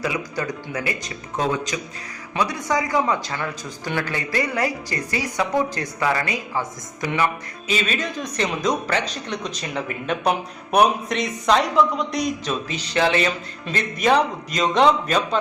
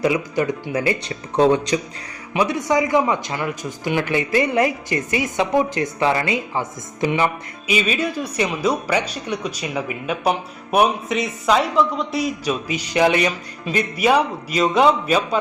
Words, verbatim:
తలుపు తడుతుందనే చెప్పుకోవచ్చు. మొదటిసారిగా మా ఛానల్ చూస్తున్నట్లయితే లైక్ చేసి సపోర్ట్ చేస్తారని ఆశిస్తున్నాం. ఈ వీడియో చూసే ముందు ప్రేక్షకులకు చిన్న విన్నపం. ఓం శ్రీ సాయి భగవతి జ్యోతిష్యాలయం విద్యా, ఉద్యోగ, వ్యాపార